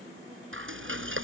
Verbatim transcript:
(no speech)